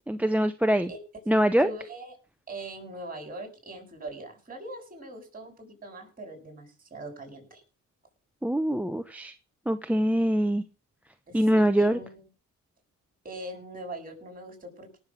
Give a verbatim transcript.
Empecemos por ahí. Nueva York. Estuve en Nueva York y en Florida. Florida sí me gustó un poquito más, pero es demasiado caliente. Ush, ok. ¿Y Nueva Sí, York? en, en Nueva York no me gustó porque